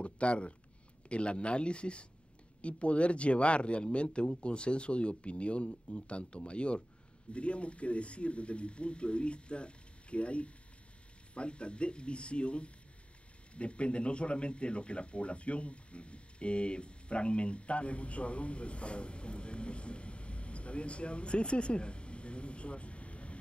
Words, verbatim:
aportar el análisis y poder llevar realmente un consenso de opinión un tanto mayor. Tendríamos que decir desde mi punto de vista que hay falta de visión. Depende no solamente de lo que la población eh, fragmentada. Hay muchos alumnos para... ¿Está bien si hablo? Sí, sí, sí.